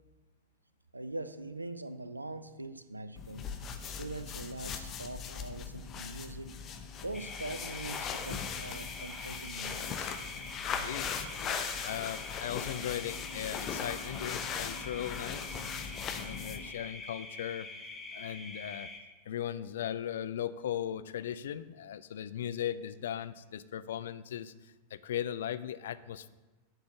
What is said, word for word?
Uh, yes, evenings on the lawns feels magical. Children sit down, talk, and music. Those uh, I also enjoy the uh, excitement of cultural night, uh, sharing culture and uh, everyone's uh, lo- local tradition. Uh, so there's music, there's dance, there's performances that create a lively atmosphere.